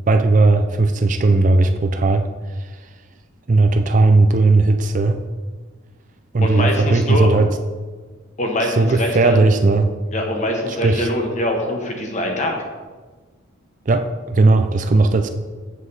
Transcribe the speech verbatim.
weit über fünfzehn Stunden, glaube ich, pro Tag. In einer totalen Bullenhitze. Und, und meistens nur, sind halt und meistens so gefährlich, ne? Ja, und meistens reicht der Lohn ja auch nur für diesen einen Tag. Ja, genau, das kommt noch dazu.